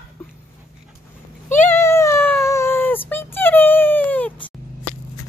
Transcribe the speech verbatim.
Yes, we did it!